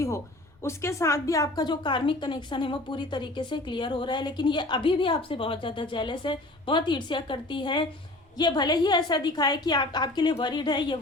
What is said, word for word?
हो उसके साथ भी आपका जो कार्मिक कनेक्शन है वो पूरी तरीके से क्लियर हो रहा है, लेकिन ये अभी भी आपसे बहुत ज़्यादा जेलस है, बहुत ईर्ष्या करती है। ये भले ही ऐसा दिखाए कि आप आपके लिए वरीड है, ये